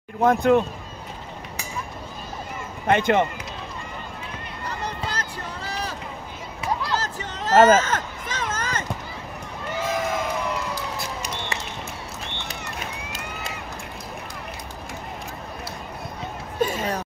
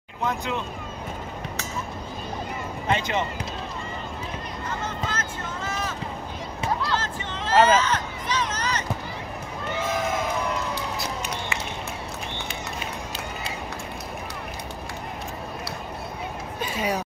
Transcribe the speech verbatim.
One, two. Dai球。他们发球了，发球了。好的。上来。哎呀。